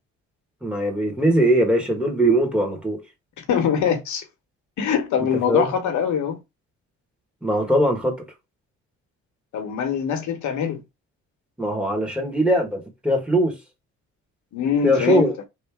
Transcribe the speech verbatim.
ما بيتنسي ايه يا باشا؟ دول بيموتوا على طول. ماشي. طب انت الموضوع فاهم. خطر قوي اهو. ما هو طبعا خطر. طب امال الناس ليه بتعمله؟ ما هو علشان دي لعبة فيها فلوس، امم فيها شغل. فهمتك.